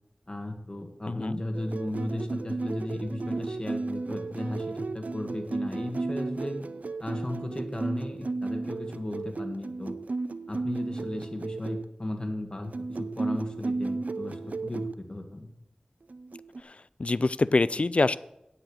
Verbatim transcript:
আ তো হু, ভাবলাম হু। যে হয়তো যদি বন্ধুদের সাথে আসলে যদি এই বিষয়টা শেয়ার করি তো আসলে হাসি ঠাট্টা করবে কিনা? এই বিষয়ে আসলে আ সংকোচের কারণেই তাদেরকেও কিছু বলতে পারিনি। তো আপনি যদি আসলে সে বিষয়ে সমাধান বা কিছু পরামর্শ দিতেন তো আসলে খুবই উপকৃত হতাম। জি, বুঝতে পেরেছি যে আস